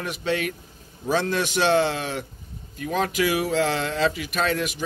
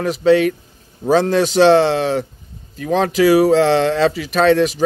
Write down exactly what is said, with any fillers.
this bait. Run this, uh, if you want to, uh, after you tie this